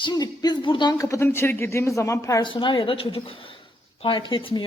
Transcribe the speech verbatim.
Şimdi biz buradan kapıdan içeri girdiğimiz zaman personel ya da çocuk fark etmiyor.